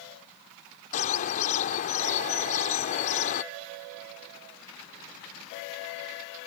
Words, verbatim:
(no speech)